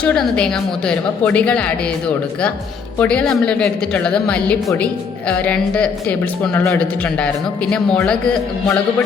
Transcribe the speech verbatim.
ചൂടെ ഒന്ന് തേങ്ങ മൂത്ത് വരുമ്പോൾ പൊടികൾ ആഡ് ചെയ്ത് കൊടുക്കുക. പൊടികൾ നമ്മളിവിടെ എടുത്തിട്ടുള്ളത് മല്ലിപ്പൊടി രണ്ട് ടേബിൾ സ്പൂണോളം എടുത്തിട്ടുണ്ടായിരുന്നു. പിന്നെ മുളക് മുളക് പൊടി